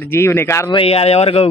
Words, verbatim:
जीव ने काट रही यार और